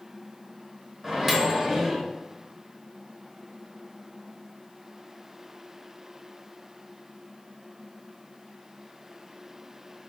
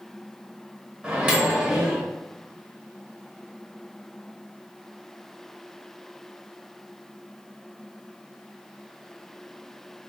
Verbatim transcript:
(no speech)